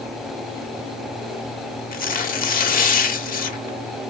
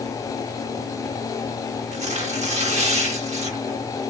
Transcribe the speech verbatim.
(no speech)